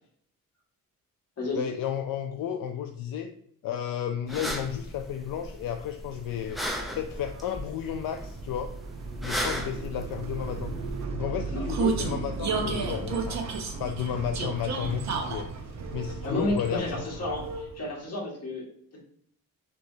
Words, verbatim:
Mais, et en, en gros, en gros, je disais, euh, moi, il me manque juste la feuille blanche. Et après, je pense que je vais peut-être faire un brouillon max, tu vois. Et je pense que je vais essayer de la faire demain matin. En vrai, si tu veux, demain matin, on peut en- pas demain matin, matin, mais si tu veux. Mais si tu Ah veux, non, on mec, peut aller moi, à j'allais faire ce soir. Hein. Je vais faire ce soir parce que